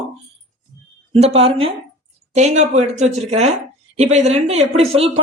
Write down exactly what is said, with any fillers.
இந்த பாருங்கள் தேங்காய் பூ எடுத்து வச்சுருக்கிறேன். இப்போ இது ரெண்டும் எப்படி ஃபில்